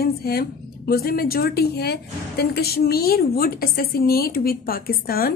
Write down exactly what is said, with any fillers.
है, Muslim majority है, then Kashmir would assassinate with Pakistan.